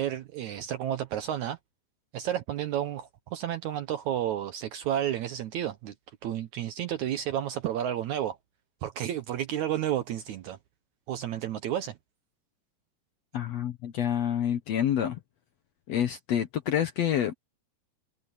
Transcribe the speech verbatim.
eh, estar con otra persona, está respondiendo a un, justamente a un antojo sexual en ese sentido. De tu, tu- tu instinto te dice, vamos a probar algo nuevo. ¿Por qué, por qué quiere algo nuevo tu instinto? Justamente el motivo ese. Ah, ya entiendo. Este, ¿tú crees que